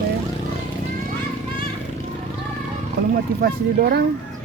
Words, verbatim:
Kalau motivasi dari orang